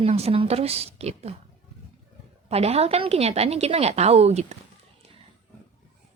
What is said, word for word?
senang-senang terus gitu. Padahal kan kenyataannya kita nggak tahu gitu.